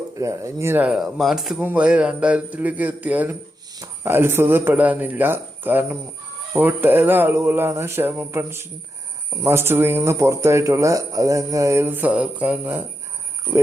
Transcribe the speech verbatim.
ഇനി മാർച്ച് മുമ്പ് രണ്ടായിരത്തിലേക്ക് എത്തിയാലും അത്ഭുതപ്പെടാനില്ല. കാരണം ഒട്ടേറെ ആളുകളാണ് ക്ഷേമ പെൻഷൻ മസ്റ്ററിൽ നിന്ന് പുറത്തായിട്ടുള്ളത്. അതെങ്ങനെയായാലും സർക്കാരിന്